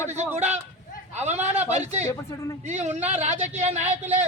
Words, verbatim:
కూడా అవమానపరిచి ఈ ఉన్న రాజకీయ నాయకులే